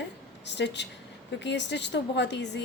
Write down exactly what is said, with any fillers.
stitch, क्योंकि ये stitch तो बहुत ईजी